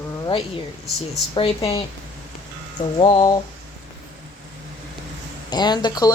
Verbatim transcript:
right here. You see the spray paint, the wall, and the collision.